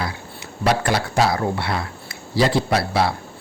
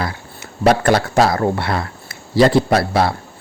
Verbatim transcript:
bat kalak pa ro bah yakit pa ba